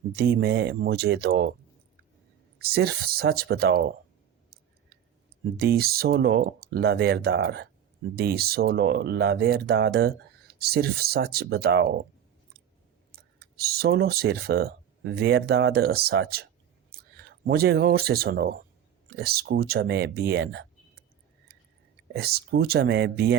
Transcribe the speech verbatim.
दी में मुझे दो, सिर्फ सच बताओ। Di solo la verdad, di solo la verdad, सिर्फ सच बताओ। Solo सिर्फ, verdad सच। मुझे गौर से सुनो, escúchame bien, escúchame bien।